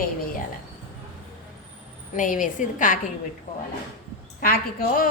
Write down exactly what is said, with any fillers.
నెయ్యి వేయాలి. నెయ్యి వేసి ఇది కాకికి పెట్టుకోవాలి. కాకికో